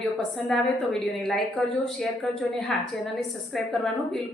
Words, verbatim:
video પસંદ આવે તો વિડીયોને લાઇક કરજો, શેર કરજો અને હા, ચેનલને સબસ્ક્રાઈબ કરવાનું બિલકુલ